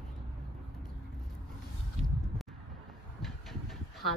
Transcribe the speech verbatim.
(no speech)